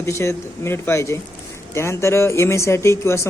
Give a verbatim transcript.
अतिशय मिनिट पाहिजे. त्यानंतर एम एस साठी किंवा